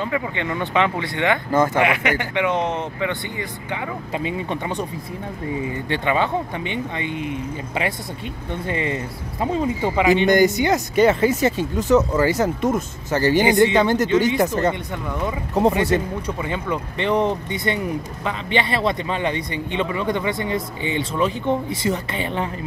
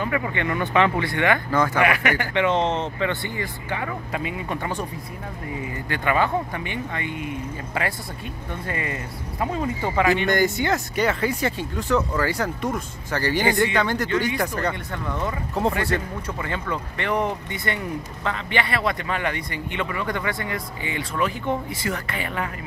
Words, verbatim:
Hombre, porque no nos pagan publicidad. No, está perfecto. pero, pero sí, es caro. También encontramos oficinas de, de trabajo. También hay empresas aquí. Entonces, está muy bonito para mí. Y me decías que hay agencias que incluso organizan tours. O sea, que vienen que directamente sí, yo turistas he visto acá. En El Salvador ¿Cómo ofrecen funciona? mucho. Por ejemplo, veo, dicen, va, viaje a Guatemala, dicen. Y lo primero que te ofrecen es el zoológico y Ciudad Cayala.